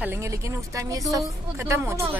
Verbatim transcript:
डालेंगे, लेकिन उस टाइम ये सब खत्म हो चुका है।